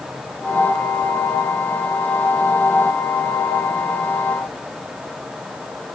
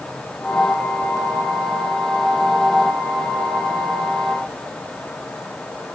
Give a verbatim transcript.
(no speech)